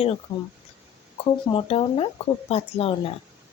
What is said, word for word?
এরকম, খুব মোটাও না খুব পাতলাও না।